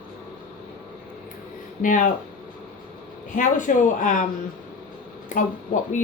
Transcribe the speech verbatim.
Now, how was your, um, oh, what were you